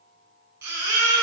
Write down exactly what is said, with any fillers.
(no speech)